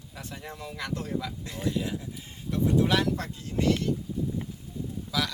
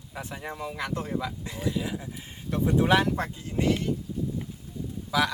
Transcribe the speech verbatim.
rasanya mau ngantuk ya Pak. Oh iya. Kebetulan pagi ini Pak